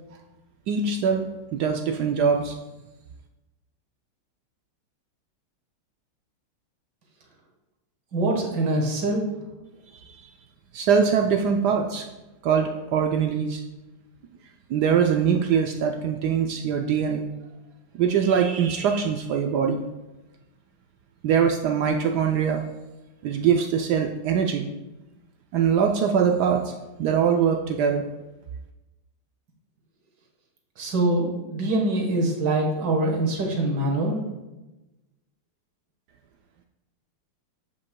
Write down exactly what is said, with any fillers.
Each cell does different jobs. What's in a cell? Cells have different parts called organelles. There is a nucleus that contains your D N A, which is like instructions for your body. There is the mitochondria, which gives the cell energy, and lots of other parts that all work together. So D N A is like our instruction manual.